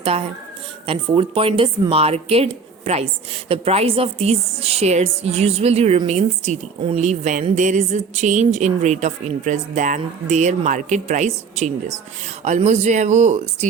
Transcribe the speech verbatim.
है. Then fourth point is market price. The price of these shares usually remains steady. Only when there is a change in rate of interest then their market price changes. Almost जो है वो